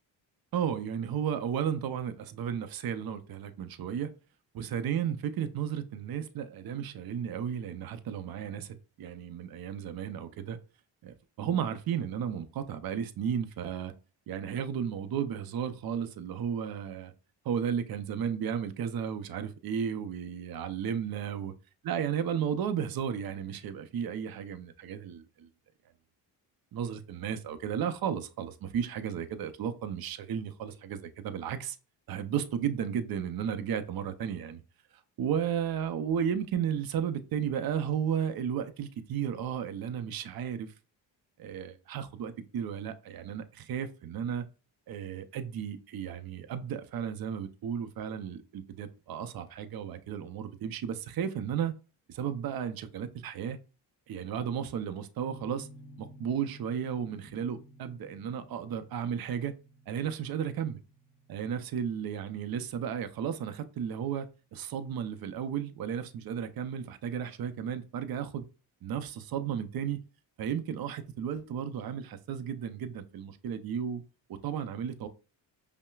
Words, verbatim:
آه، يعني هو أولًا طبعًا الأسباب النفسية اللي أنا قُلتها لك من شوية، وثانيًا فكرة نظرة الناس لأ، ده مش شاغلني أوي، لإن حتى لو معايا ناس ات يعني من أيام زمان أو كده، آآ، فهُم عارفين إن أنا منقطع بقى لي سنين، ف يعني هياخدوا الموضوع بهزار خالص، اللي هو هو ده اللي كان زمان بيعمل كذا ومش عارف إيه ويعلّمنا و لأ، يعني هيبقى الموضوع بهزار يعني، مش هيبقى في أي حاجة من الحاجات ال ال يعني نظرة الناس أو كده، لا خالص، خالص، ما فيش حاجة زي كده إطلاقًا، مش شاغلني خالص حاجة زي كده، بالعكس ده هيتبسطوا جدًا، جدًا إن أنا رجعت مرّة تانية يعني. و ويمكن السبب التاني بقى هو الوقت الكتير آه، اللي أنا مش عارف آآ هاخد وقت كتير والّا لأ، يعني أنا أخاف إن أنا آآ أدّي يعني أبدأ فعلًا زي ما بتقول، وفعلًا ال البداية بتبقى أصعب حاجة وبعد كده الأمور بتمشي، بس خايف إن أنا بسبب بقى انشغالات الحياة، يعني بعد ما أوصل لمستوى خلاص مقبول شوية ومن خلاله أبدأ إن أنا أقدر أعمل حاجة، ألاقي نفسي مش قادر أكمّل، ألاقي نفسي ال يعني لسه بقى خلاص أنا خدت اللي هو الصدمة اللي في الأول، والاقي نفسي مش قادر أكمّل، فاحتاج أريّح شوية كمان، فارجع آخد نفس الصدمة من تاني، فيمكن آه، حتّة الوقت برضه عامل حساس جدًا، جدًا في المشكلة دي، و وطبعًا عامل لي توتر.